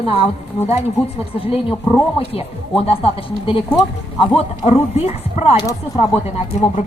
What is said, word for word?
Ну да, не Гуцина, к сожалению, промахи. Он достаточно далеко. А вот Рудых справился с работой на огневом рубеже.